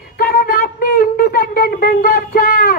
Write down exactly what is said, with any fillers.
কারণ আপনি ইন্ডিপেন্ডেন্ট বেঙ্গল চান।